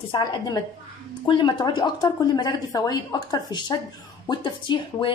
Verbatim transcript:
على قد ما كل ما تقعدي اكتر كل ما تاخدي فوائد اكتر في الشد والتفتيح و